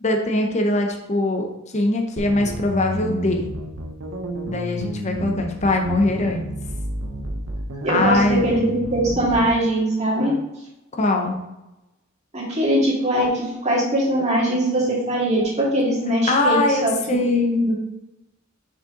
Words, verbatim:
Daí tem aquele lá, tipo, quem aqui é mais provável de? Daí a gente vai colocando, tipo, ai, morrer antes. Eu gosto Ai, daquele personagem, sabe? qual? Aquele tipo, ai, que, quais personagens você faria? Tipo aquele Smash Face, Ah, eu só que sei.